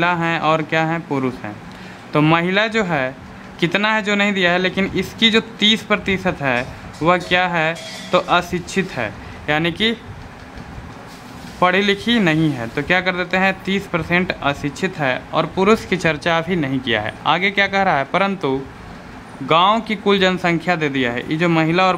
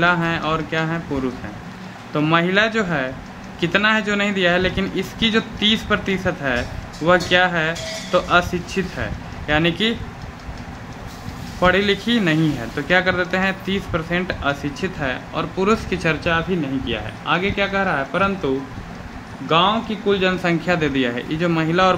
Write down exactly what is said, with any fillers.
महिला हैं और क्या है, पुरुष हैं। तो महिला जो है कितना है जो नहीं दिया है, लेकिन इसकी जो तीस प्रतिशत है वह क्या है, तो अशिक्षित है, यानी कि पढ़ी लिखी नहीं है। तो क्या कर देते हैं, तीस परसेंट अशिक्षित है। और पुरुष की चर्चा अभी नहीं किया है। आगे क्या कह रहा है, परंतु गांव की कुल जनसंख्या दे दिया है। ये जो महिला और